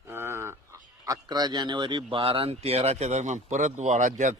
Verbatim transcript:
अकरा जानेवारी बारा आणि तेराच्या दरम्यान परत राज्यात